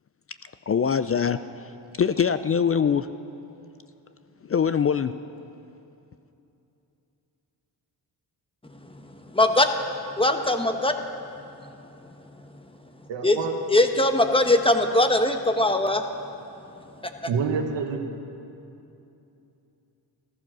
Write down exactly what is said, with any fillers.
awaja ke ke atinge wen wur e wen molen Magot, welcome Magot. Ye ye cho Magot ye cho Magot ari ko ma wa.